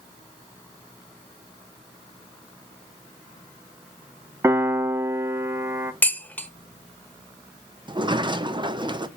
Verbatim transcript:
(no speech)